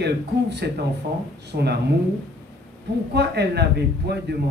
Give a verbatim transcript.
Elle couvre cet enfant, son amour. Pourquoi elle n'avait point demandé